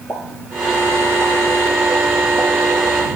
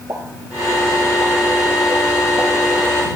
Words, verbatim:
(no speech)